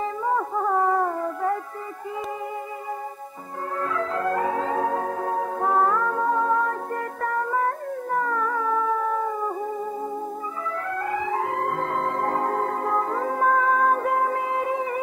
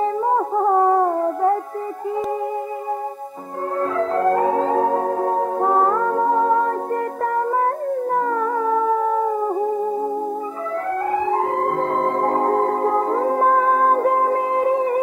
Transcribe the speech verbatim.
मोहब्बत की खामोश तमन्ना हूँ, तुम मांग मेरी